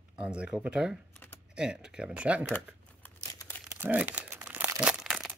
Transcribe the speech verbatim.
Anze Kopitar, and Kevin Shattenkirk. All right.